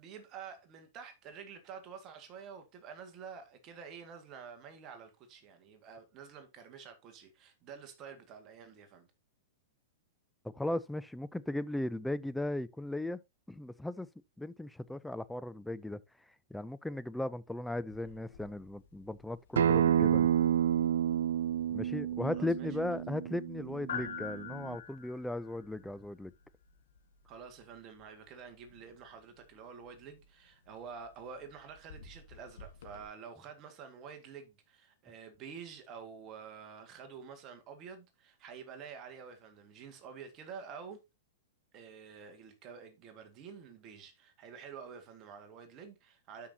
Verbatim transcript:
بيبقى من تحت الرجل بتاعته واسعة شوية وبتبقى نازلة كده ايه، نازلة مايلة على الكوتشي، يعني يبقى نازلة مكرمشة على الكوتشي. ده الستايل بتاع الايام دي يا فندم. طب خلاص ماشي، ممكن تجيب لي الباجي ده يكون ليا بس حاسس بنتي مش هتوافق على حوار الباجي ده. يعني ممكن نجيب لها بنطلون عادي زي الناس، يعني البنطلونات كل مرة بتجيبها دي. ماشي، وهات خلاص لابني ماشي يا بقى، فندم. هات لابني الوايد ليج، لان هو على طول بيقول لي عايز وايد ليج عايز وايد ليج. خلاص يا فندم، هيبقى كده هنجيب لابن حضرتك اللي هو الوايد ليج. هو هو ابن حضرتك خد التيشيرت الازرق، فلو خد مثلا وايد ليج آه، بيج، او آه، خده مثلا ابيض، هيبقى لايق عليه أوي يا فندم. جينز ابيض كده، او آه، الك- الجبردين بيج، هيبقى حلو قوي يا فندم على الوايد ليج. على